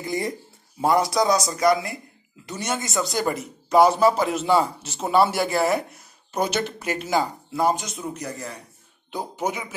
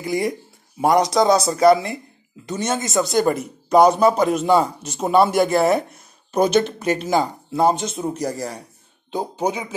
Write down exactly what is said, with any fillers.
के लिए महाराष्ट्र राज्य सरकार ने दुनिया की सबसे बड़ी प्लाज्मा परियोजना, जिसको नाम दिया गया है प्रोजेक्ट प्लेटिना नाम से शुरू किया गया है। तो प्रोजेक्ट